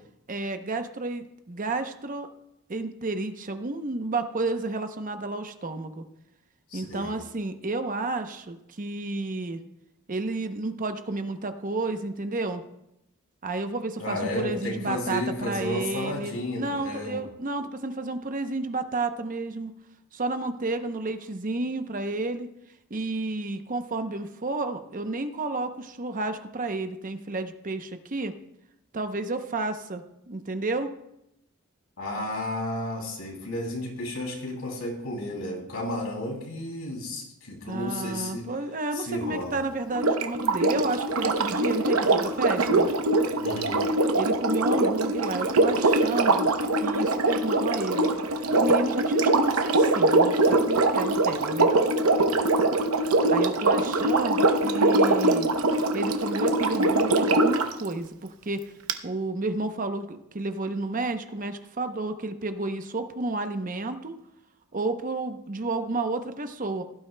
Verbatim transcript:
É gastro, gastroenterite, alguma coisa relacionada lá ao estômago. Então, Sei. assim, eu acho que ele não pode comer muita coisa, entendeu? Aí eu vou ver se eu Ah, faço um é, purezinho tem de que batata fazer, para fazer uma ele. saladinha. Não, tô- É. eu não, tô pensando em fazer um purezinho de batata mesmo, só na manteiga, no leitezinho para ele. E conforme eu for, eu nem coloco churrasco para ele. Tem filé de peixe aqui, talvez eu faça, entendeu? Ah, sei. Filezinho de peixe eu acho que ele consegue comer, né? O camarão é que, que, que eu não sei Ah, se, pois, é, eu não se sei como é que tá na rola. verdade o estômago dele. Eu acho que foi naquele dia, não tem que eu fiz a festa. Uhum. Ele comeu um hambúrguer lá. Eu tô achando que isso fez mal a ele. E ele já tinha sido muito sensível, né? Você sabe como é que é a Nutella, né? Aí eu tô achando que ele comeu aquele hambúrguer de muita coisa, porque o meu irmão falou que levou ele no médico, o médico falou que ele pegou isso ou por um alimento ou por de alguma outra pessoa.